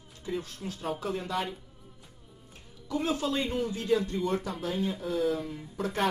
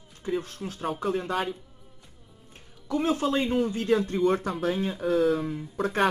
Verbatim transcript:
queria-vos mostrar o calendário. Como eu falei num vídeo anterior também, um, por acaso